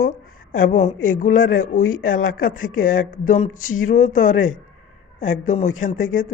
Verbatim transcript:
এবং এগুলারে ওই এলাকা থেকে একদম চিরতরে একদম ওইখান থেকে